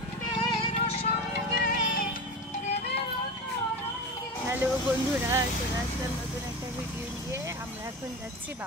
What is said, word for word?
Hello বন্ধুরা, চলে আসলাম নতুন একটা ভিডিও নিয়ে। আমরা এখন যাচ্ছি